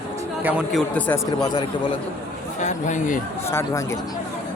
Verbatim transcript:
কেমন কি উঠতেছে আজকের বাজার একটু বলেন তো? ষাট ভাঙ্গে ষাট ভাঙ্গে